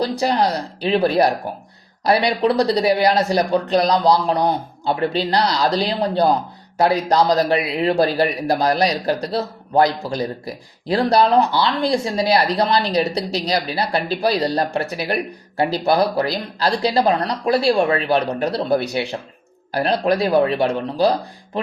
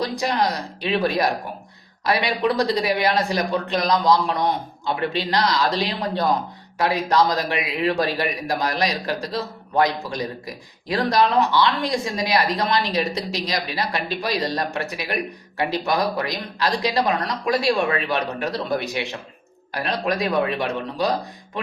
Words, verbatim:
கொஞ்சம் இழுபறியாக இருக்கும். அதேமாதிரி குடும்பத்துக்கு தேவையான சில பொருட்கள் எல்லாம் வாங்கணும் அப்படி இப்படின்னா அதுலேயும் கொஞ்சம் தடை தாமதங்கள் இழுபறிகள் இந்த மாதிரிலாம் இருக்கிறதுக்கு வாய்ப்புகள் இருக்குது. இருந்தாலும் ஆன்மீக சிந்தனையை அதிகமாக நீங்கள் எடுத்துக்கிட்டீங்க அப்படின்னா கண்டிப்பாக இதெல்லாம் பிரச்சனைகள் கண்டிப்பாக குறையும். அதுக்கு என்ன பண்ணணும்னா குலதெய்வ வழிபாடு பண்ணுறது ரொம்ப விசேஷம். அதனால் குலதெய்வ வழிபாடு பண்ணுங்க.